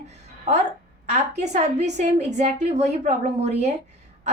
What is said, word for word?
और आपके साथ भी सेम एग्जैक्टली वही प्रॉब्लम हो रही है,